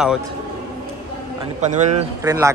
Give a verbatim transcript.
आहोत आणि पनवेल ट्रेन लाग